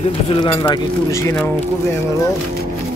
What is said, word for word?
Kebetulan lagi kursi nang ku